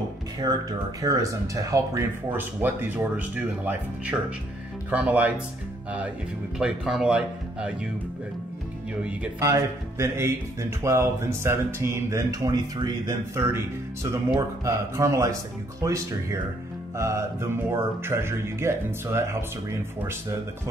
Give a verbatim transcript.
character or charism to help reinforce what these orders do in the life of the church. Carmelites, uh, if you would play Carmelite, uh, you, uh, you, know, you get five, then eight, then twelve, then seventeen, then twenty-three, then thirty. So the more uh, Carmelites that you cloister here, uh, the more treasure you get. And so that helps to reinforce the, the